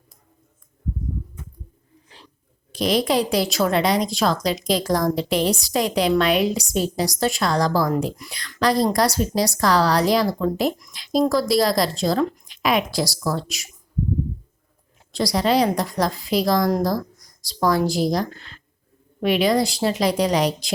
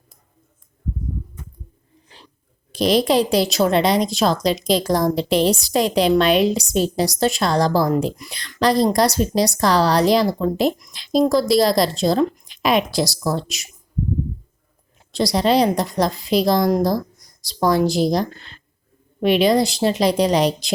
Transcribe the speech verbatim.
Cake అయితే చూడడానికి chocolate కేక్లా ఉంది. టేస్ట్ అయితే మైల్డ్ స్వీట్నెస్తో చాలా బాగుంది. మాకు ఇంకా స్వీట్నెస్ కావాలి అనుకుంటే ఇంకొద్దిగా ఖర్జూరం యాడ్ చేసుకోవచ్చు. చూసారా ఎంత ఫ్లఫీగా ఉందో, స్పాంజీగా. వీడియో నచ్చినట్లయితే లైక్ చేయండి.